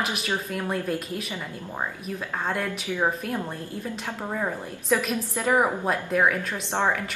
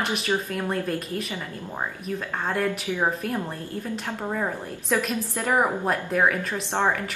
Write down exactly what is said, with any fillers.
just your family vacation anymore. You've added to your family, even temporarily. So consider what their interests are and